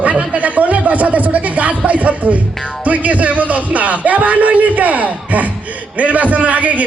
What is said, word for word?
আগান কাটা কোনে বসাতে ছোটকে গাছ পাই থাকতুই তুই কিছু এমন দছ না এবার নইলি কে নির্বাচনের আগে